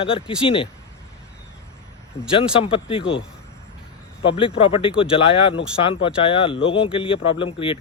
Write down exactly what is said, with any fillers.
अगर किसी ने जन संपत्ति को, पब्लिक प्रॉपर्टी को जलाया, नुकसान पहुंचाया, लोगों के लिए प्रॉब्लम क्रिएट